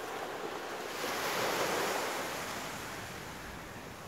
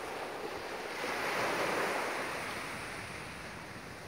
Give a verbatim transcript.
(no speech)